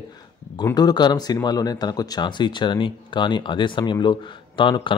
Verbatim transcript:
గుంటూరు కారం సినిమాలోనే తనకు ఛాన్స్ ఇచ్చారని, కానీ అదే సమయంలో తాను